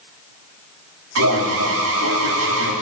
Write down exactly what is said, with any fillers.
(no speech)